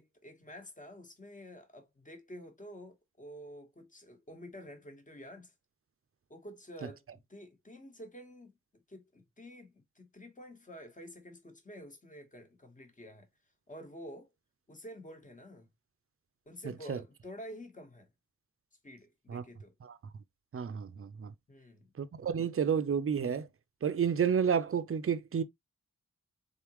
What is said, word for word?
एक मैच था उसमें, अब देखते हो तो वो कुछ वो मीटर है ट्वेंटी टू यार्ड्स, वो कुछ अ, अच्छा। ती, तीन सेकंड की ती थ्री पॉइंट फाइव सेकेंड्स कुछ में उसने कंप्लीट किया है। और वो उसेन बोल्ट है ना, उनसे अच्छा ब- अच्छा। थोड़ा ही कम है स्पीड हाँ देखे तो। हाँ हाँ हाँ हाँ हाँ हाँ। हम्म। पर पता नहीं, चलो जो भी है। पर इन जनरल आपको क्रिकेट टीम